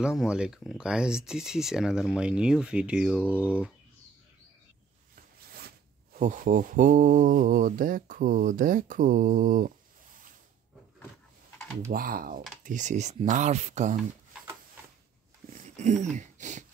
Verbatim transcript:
Assalamualaikum guys, this is another my new video. Ho ho ho, dekho dekho. Wow, this is Nerf gun.